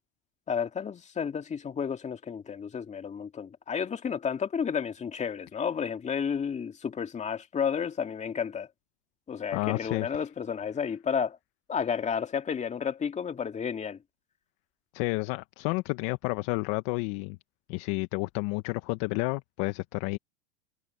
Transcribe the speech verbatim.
La verdad, los Zelda sí son juegos en los que Nintendo se esmera un montón. Hay otros que no tanto, pero que también son chéveres, ¿no? Por ejemplo, el Super Smash Brothers, a mí me encanta. O sea, que Ah, sí. reúnan a los personajes ahí para agarrarse a pelear un ratico me parece genial. Sí, o sea, son entretenidos para pasar el rato y, y si te gustan mucho los juegos de pelea, puedes estar ahí.